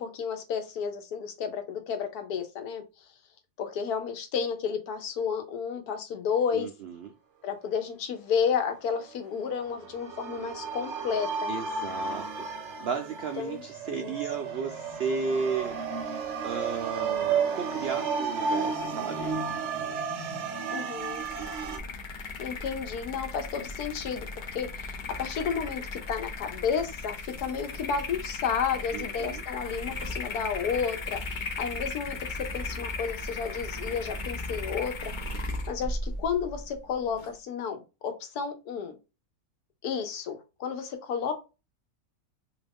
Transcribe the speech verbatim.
Pouquinho as pecinhas, assim, dos quebra do quebra-cabeça, né, porque realmente tem aquele passo a um, passo dois, Uhum. pra poder a gente ver aquela figura uma de uma forma mais completa. Exato. Então Basicamente seria você, hã, co-criar com o universo, sabe? Uhum. Uhum. Entendi. Não, faz todo sentido, porque a partir do momento que tá na cabeça, fica meio que bagunçado, as ideias Uhum. estão ali uma por cima da outra, aí no mesmo momento que você pensa uma coisa, você já desvia, já pensa em outra. Mas eu acho que quando você coloca assim: "Não, opção um, isso", quando você colo